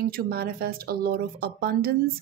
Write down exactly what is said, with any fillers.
to manifest a lot of abundance